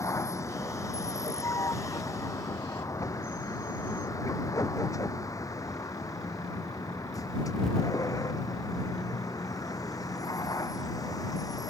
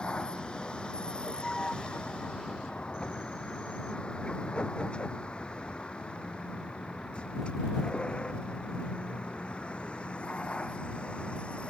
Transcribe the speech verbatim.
(no speech)